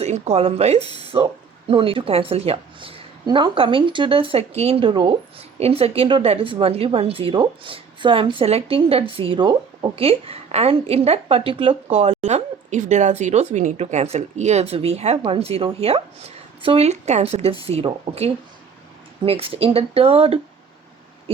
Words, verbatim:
in column wise, so no need to cancel here. Now coming to the second row, in second row there is only one zero, so I am selecting that zero, okay, and in that particular column if there are zeros we need to cancel. Yes, we have one zero here, so we'll cancel this zero, okay. Next, in the third